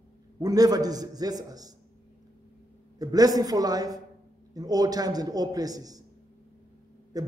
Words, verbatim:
who never deserts us. A blessing for life in all times and all places.